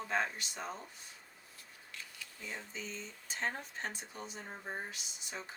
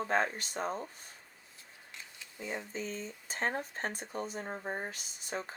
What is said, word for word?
about yourself. We have the Ten of Pentacles in reverse, so